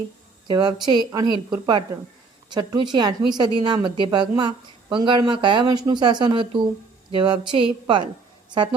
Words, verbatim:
જવાબ છે અણહિલપુર પાટણ। છઠ્ઠું છે આઠમી સદીના મધ્ય ભાગમાં બંગાળમાં કયા વંશનું શાસન હતું? જવાબ છે પાલ। સાતમો